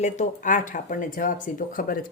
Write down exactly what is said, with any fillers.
એટલે તો આઠ આપણને જવાબ સીધો ખબર જ